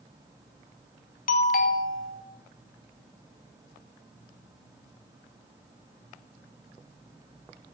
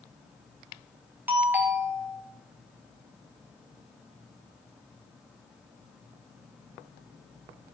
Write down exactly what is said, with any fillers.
(no speech)